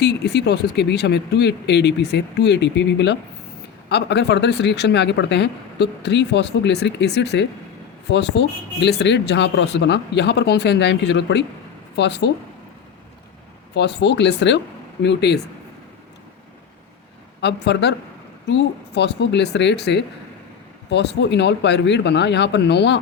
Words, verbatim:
ठीक इसी प्रोसेस के बीच हमें टू ए डी पी से टू ए टी पी भी मिला। अब अगर फर्दर इस रिएक्शन में आगे पढ़ते हैं तो थ्री फॉस्फोग्लिसरिक एसिड से फॉस्फोग्लिसरेट जहाँ प्रोसेस बना, यहाँ पर कौन से एंजाइम की ज़रूरत पड़ी, फॉस्फो फॉस्फोग्लिसरेम्यूटेज। अब फर्दर टू फॉस्फोग्लिसरेट से फॉस्फोइनॉल पायरुवेट बना, यहाँ पर नौवां